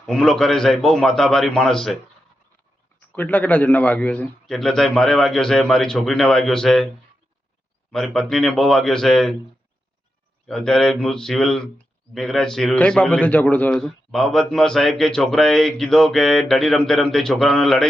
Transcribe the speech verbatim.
હુમલો કરે સાહેબ, બહુ માથાભારી માણસ છે. કેટલા કેટલા જણને વાગ્યો છે? એટલે સાહેબ મારે વાગ્યો છે, મારી છોકરીને વાગ્યો છે, મારી પત્નીને બહુ વાગ્યો છે. અત્યારે હું સિવિલ મેઘરાજ સિવિલ કઈ બાબતે ઝઘડો થયો હતો? બાબતમાં સાહેબ કે છોકરાએ કીધો કે દડી રમતે રમતે છોકરાને લડાઈ